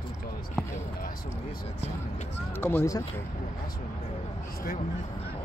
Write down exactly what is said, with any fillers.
¿Cómo dice?